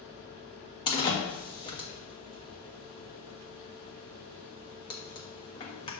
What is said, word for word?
(no speech)